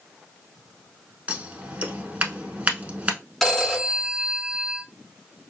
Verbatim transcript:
(no speech)